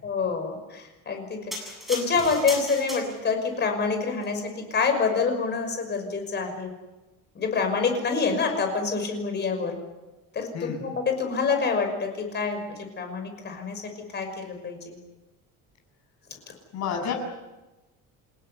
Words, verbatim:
हो. अगदी खरं. तुमच्या मते असं नाही वाटत का, की प्रामाणिक राहण्यासाठी काय बदल होणं असं गरजेचं आहे? म्हणजे प्रामाणिक नाहीये ना आता आपण सोशल मीडियावर. तर तुमच्या हं. मते तुम्हाला काय वाटतं, की काय म्हणजे प्रामाणिक राहण्यासाठी काय केलं पाहिजे? माझ्या